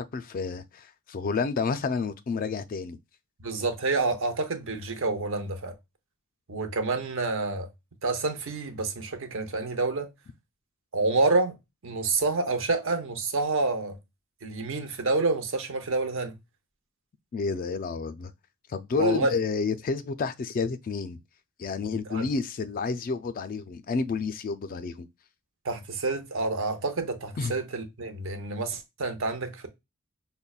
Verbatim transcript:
تاكل في في هولندا مثلا وتقوم راجع تاني. بالظبط، هي أع- اعتقد بلجيكا وهولندا فعلا. وكمان آه، انت اصلا في، بس مش فاكر كانت في انهي دولة، عمارة نصها او شقة نصها اليمين في دولة ونصها الشمال في دولة تانية. ايه ده؟ ايه العبط ده؟ طب دول والله آه، يتحسبوا تحت سيادة مين؟ يعني البوليس اللي عايز يقبض عليهم، اني بوليس يقبض عليهم؟ تحت سيادة أع- اعتقد ده تحت سيادة الاثنين، لان مثلا انت عندك في